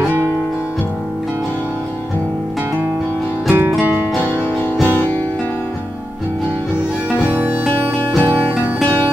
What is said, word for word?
(no speech)